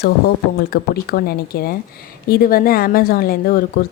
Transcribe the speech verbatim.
So hope உங்களுக்கு பிடிக்கும்னு நினைக்கிறேன். இது வந்து அமேசான்லேருந்து ஒரு குர்த்தி